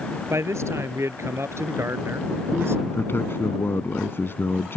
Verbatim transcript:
By this time we had come up to the gardener. Protection of wildlife is now a